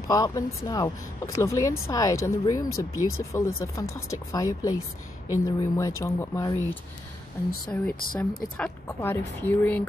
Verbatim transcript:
apartments now. Looks lovely inside, and the rooms are beautiful. There's a fantastic fireplace in the room where John got married, and so it's um it's had quite a few